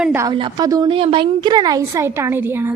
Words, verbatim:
ഉണ്ടാവില്ല. അപ്പോൾ അതുകൊണ്ട് ഞാൻ ഭയങ്കര നൈസായിട്ടാണ് ഇരിക്കണത്.